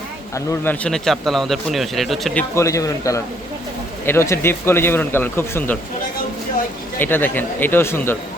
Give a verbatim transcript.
আর নূর ম্যানশনের চারতলা আমাদের পূর্ণিমাসের। এটা হচ্ছে ডিপ কলিজা মেরুন কালার, এটা হচ্ছে ডিপ কলিজা মেরুন কালার, খুব সুন্দর। এটা দেখেন, এটাও সুন্দর।